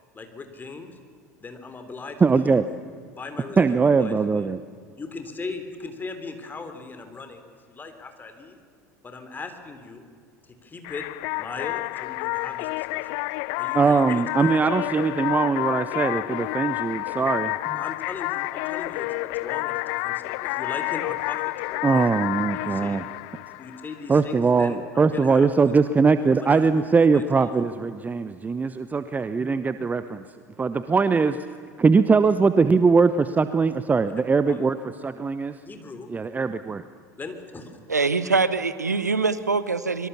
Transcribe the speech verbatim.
like Rick James, then I'm obliged. Okay. By my Go ahead, brother. Okay. You can say you can say I'm being cowardly and I'm running if you like after I leave, but I'm asking you to keep it mild so we can have it. Um, I mean, I don't see anything wrong with what I said. If it offends you, sorry. I'm telling you, I'm telling you it's wrong. If you like it, I'll talk it. Oh my God. First of all, first of all, you're so disconnected. I didn't say your prophet is Rick James, genius. It's okay. You didn't get the reference. But the point is, could you tell us what the Hebrew word for suckling, or sorry, the Arabic word for suckling is? Hebrew. Yeah, the Arabic word. Hey, he tried to, you, you misspoke and said he